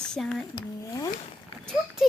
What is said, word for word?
Saniye. Çok